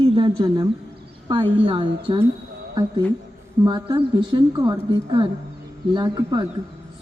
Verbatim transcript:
ਦਾ ਜਨਮ ਭਾਈ ਲਾਲ ਚੰਦ ਅਤੇ ਮਾਤਾ ਬਿਸ਼ਨ ਕੌਰ ਦੇ ਘਰ ਲਗਭਗ